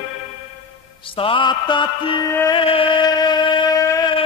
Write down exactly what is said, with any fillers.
Stop that day.